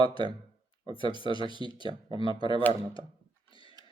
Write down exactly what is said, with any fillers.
оце все жахіття, бо вона перевернута.